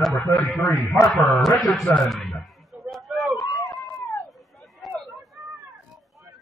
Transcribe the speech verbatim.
Number thirty-three, Harper Richardson.